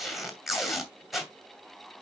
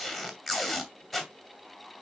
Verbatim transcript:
(no speech)